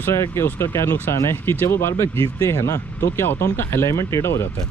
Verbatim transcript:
दूसरा कि उसका क्या नुकसान है कि जब वो बार बार गिरते हैं ना तो क्या होता है, उनका अलाइनमेंट टेढ़ा हो जाता है।